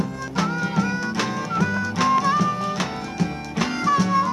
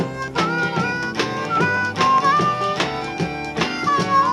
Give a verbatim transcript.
(no speech)